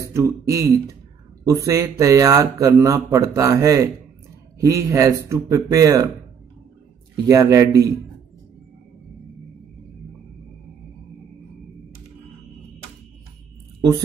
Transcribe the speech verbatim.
to eat, उसे तैयार करना पड़ता है। He has to prepare या ready।